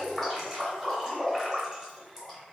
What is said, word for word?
(no speech)